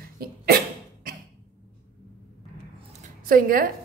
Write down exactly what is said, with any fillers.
so இங்கே